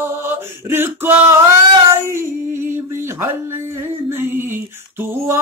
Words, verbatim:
कोई भी हल नहीं तू